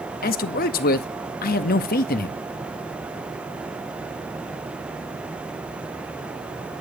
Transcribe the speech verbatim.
As to Wordsworth, I have no faith in him.